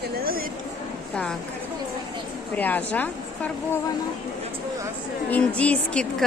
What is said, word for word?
Так, пряжа фарбована, індійські тканини.